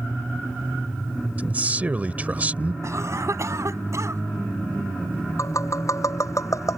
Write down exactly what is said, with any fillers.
Sincerely, Trustin.